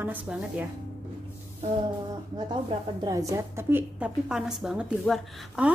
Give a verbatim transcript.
panas banget ya, nggak uh, tahu berapa derajat, tapi tapi panas banget di luar. Oh